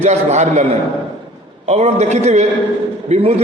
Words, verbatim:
ବାହାରିଲା ନାହିଁ। ଆପଣ ଦେଖିଥିବେ ବିମୁଦ୍ରୀ